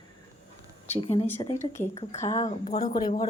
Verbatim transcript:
চিকেনের সাথে একটু কেকও খাও, বড় করে বড়